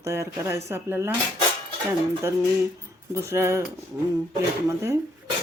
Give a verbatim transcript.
तयार करायचं आपल्याला. त्यानंतर मी दुसऱ्या प्लेटमध्ये